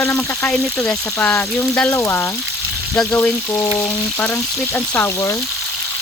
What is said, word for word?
naman kakain nito guys. Sa yung dalawa, gagawin kong parang sweet and sour.